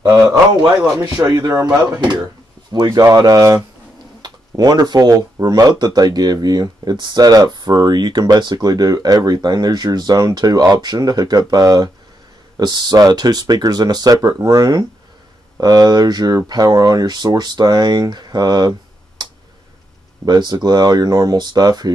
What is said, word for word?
Uh, oh, wait, let me show you the remote here. We got a wonderful remote that they give you. It's set up for, you can basically do everything. There's your zone two option to hook up uh, uh, two speakers in a separate room. Uh, there's your power on your source thing. Uh, basically all your normal stuff here.